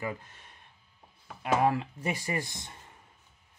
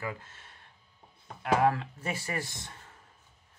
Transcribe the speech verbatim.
good. Um, this is